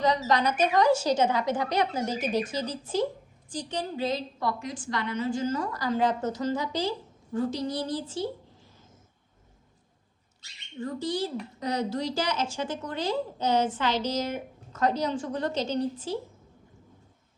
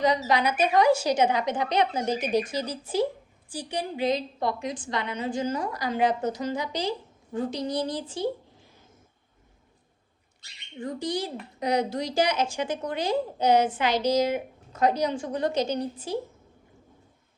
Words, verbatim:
কিভাবে বানাতে হয় সেটা ধাপে ধাপে আপনাদেরকে দেখিয়ে দিচ্ছি। চিকেন ব্রেড পকেটস বানানোর জন্য আমরা প্রথম ধাপে রুটি নিয়ে নিয়েছি। রুটি দুইটা একসাথে করে সাইডের খড়ি অংশগুলো কেটে নিচ্ছি।